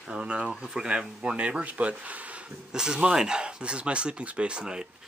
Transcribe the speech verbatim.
I don't know if we're gonna have more neighbors, but this is mine. This is my sleeping space tonight.